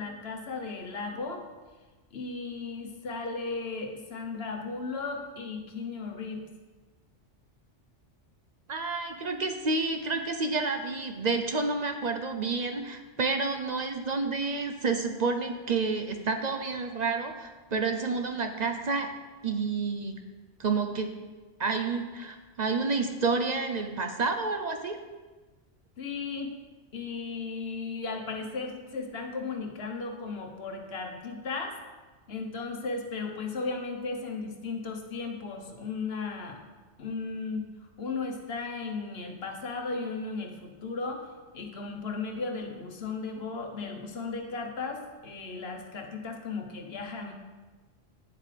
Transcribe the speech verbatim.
La Casa del Lago y sale Sandra Bullock y Keanu Reeves. Ay, creo que sí, creo que sí ya la vi. De hecho, no me acuerdo bien, pero no es donde se supone que está todo bien raro, pero él se muda a una casa y como que hay, hay una historia en el pasado o algo así. Sí, y al parecer se están comunicando como por cartitas, entonces, pero pues obviamente es en distintos tiempos. Una, un- uno está en el pasado y uno en el futuro, y como por medio del buzón de, vo- del buzón de cartas, eh, las cartitas como que viajan.